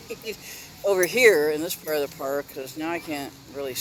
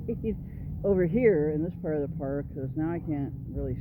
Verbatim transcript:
over here in this part of the park, because now I can't really